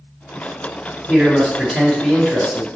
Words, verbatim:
Peter must pretend to be interested.